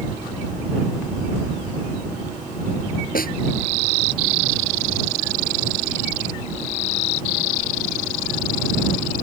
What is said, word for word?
(no speech)